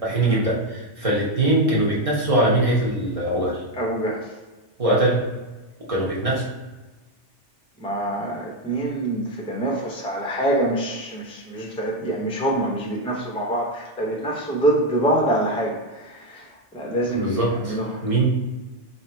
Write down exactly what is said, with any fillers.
رايحين يبدأ. فالاتنين كانوا بيتنافسوا على مين هيقتل أبو جهل أبو جهل وقتل، وكانوا بيتنافسوا. مع اتنين في تنافس على حاجة مش مش مش بتاعت يعني، مش هما مش بيتنافسوا مع بعض، لا بيتنافسوا ضد بعض على حاجة، لا لازم بالظبط. يعملوها. مين